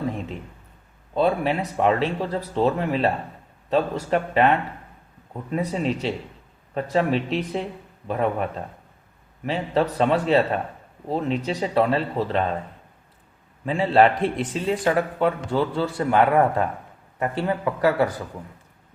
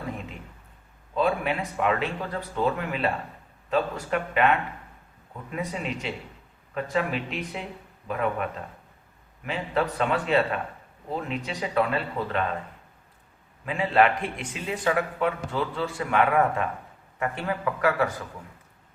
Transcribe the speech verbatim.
नहीं थी और मैंने स्पाउल्डिंग को जब स्टोर में मिला तब उसका पैंट घुटने से नीचे कच्चा मिट्टी से भरा हुआ था। मैं तब समझ गया था वो नीचे से टनल खोद रहा है। मैंने लाठी इसीलिए सड़क पर ज़ोर ज़ोर से मार रहा था ताकि मैं पक्का कर सकूं।